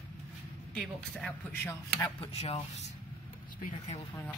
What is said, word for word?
Gearbox to output shafts, output shafts, speedo cable pulling up.